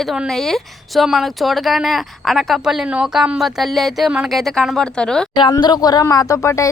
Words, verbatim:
అయితే ఉన్నాయి. సో మనకు చూడగానే అనకాపల్లి నూకాంబ తల్లి అయితే మనకైతే కనబడతారు. అందరూ కూడా మాతో పాటు